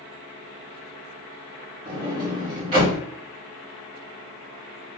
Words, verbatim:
(no speech)